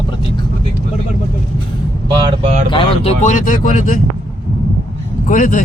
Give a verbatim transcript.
प्रतीक प्रतीक बाड बाड बाड बाड बाड कोण येतोय कोण येतोय कोण येतोय